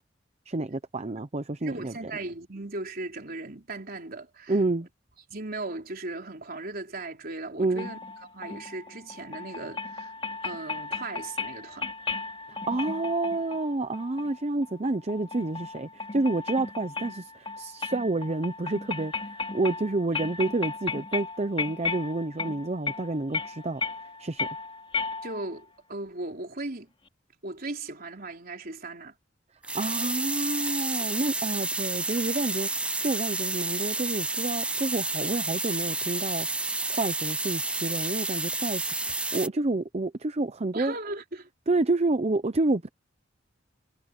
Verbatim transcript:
是哪个团呢？或者说是哪个其实我现在人？已经就是整个人淡淡的，嗯。已经没有就是很狂热地在追了。我追的那嗯。个的话也是之前的那个，嗯，TWICE 那个团。哦，哦，这样子，那你追的具体是谁？就是我知道 TWICE，但是虽虽然我人不是特别我就是我人不是特别记得，但但是我应该就如果你说名字的话，我大概能够知道是谁。就，呃，我我会我最喜欢的话应该是 SANA。哦，那啊，对，就是我感觉就我感觉蛮多就是我不知道就是我好我也好久没有听到 TWICE 的信息了。因为我感觉 TWICE 我就是我我就是很多对，就是我我就是我不